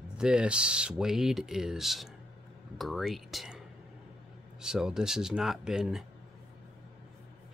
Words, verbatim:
This suede is great. So this has not been